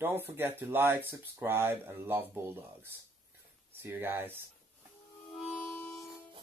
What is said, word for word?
Don't forget to like, subscribe, and love Bulldogs. See you guys.